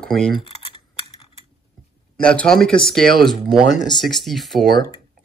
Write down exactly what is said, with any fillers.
queen. Now, Tommy Cascale is one sixty-four.